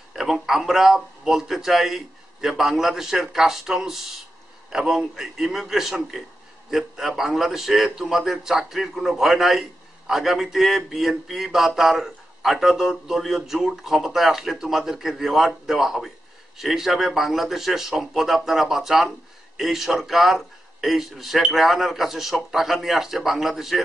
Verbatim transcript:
এবং আমরা বলতে চাই যে বাংলাদেশের কাস্টমস এবং ইমিগ্রেশনকে যে বাংলাদেশে তোমাদের চাকরির কোনো ভয় নাই, আগামীতে বিএনপি বা তার আটা দলীয় জোট ক্ষমতায় আসলে তোমাদেরকে রিওয়ার্ড দেওয়া হবে। সেই হিসাবে বাংলাদেশের সম্পদ আপনারা বাঁচান। এই সরকার এই শেখ রেহানার কাছে সব টাকা নিয়ে আসছে বাংলাদেশের